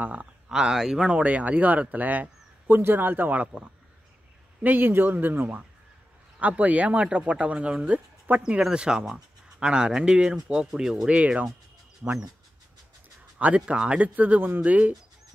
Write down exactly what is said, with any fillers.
இவனோடைய அதிகாரத்தில் கொஞ்ச நாள் தான் வாழ போகிறான், நெய்யும் தின்னுவான். அப்போ ஏமாற்றப்பட்டவனுங்க வந்து பட்னி கிடந்து சாவான். ஆனால் ரெண்டு பேரும் போகக்கூடிய ஒரே இடம் மண். அதுக்கு அடுத்தது வந்து